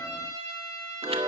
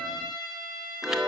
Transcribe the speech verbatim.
(no speech)